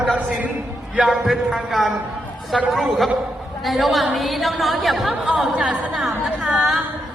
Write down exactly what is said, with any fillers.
ตัดสินอย่างเป็นทางการสักครู่ครับในระหว่างนี้น้องๆอย่าเพิ่งออกจากสนามนะคะ